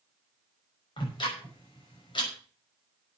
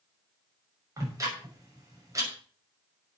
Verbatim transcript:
(no speech)